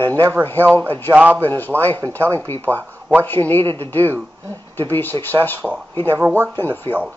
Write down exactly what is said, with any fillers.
and never held a job in his life and telling people what you needed to do to be successful. He never worked in the field.